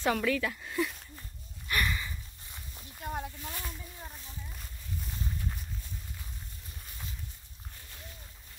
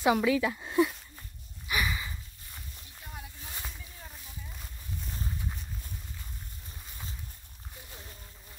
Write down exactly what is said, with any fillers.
sombrita.